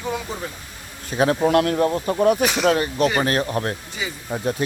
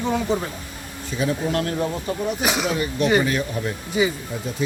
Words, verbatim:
গ্রহণ করবে না, সেখানে প্রণামীর ব্যবস্থা করা আছে, সেটা গোপনীয় হবে। জি জি, আচ্ছা ঠিক।